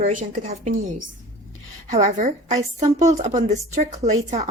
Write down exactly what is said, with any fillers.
version could have been used. However, I stumbled upon this trick later